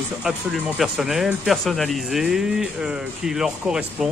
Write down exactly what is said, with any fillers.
absolument personnel, personnalisé, euh, qui leur correspond.